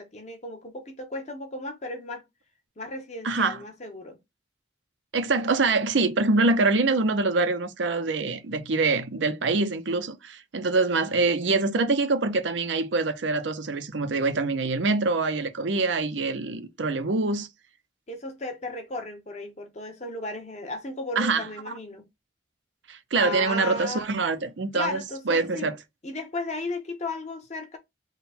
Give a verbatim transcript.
tiene como que un poquito, cuesta un poco más, pero es más, más residencial, Ajá, más seguro. exacto. O sea, sí, por ejemplo, La Carolina es uno de los barrios más caros de, de aquí de, del país, incluso. Entonces, más, eh, y es estratégico porque también ahí puedes acceder a todos esos servicios, como te digo, ahí también hay el metro, hay el Ecovía, hay el trolebús. Esos te, te recorren por ahí, por todos esos lugares, eh, hacen como ruta, me Ajá, imagino. claro, tienen una ruta Ah, sur-norte, claro, entonces entonces puedes sí. exacto. Y después de ahí de Quito algo cerca.